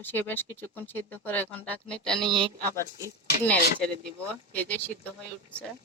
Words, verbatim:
সে বেশ কিছুক্ষণ সিদ্ধ করে এখন ঢাকনিটা নিয়ে আবার নেড়ে ছেড়ে দিব, এই যে সিদ্ধ হয়ে উঠছে।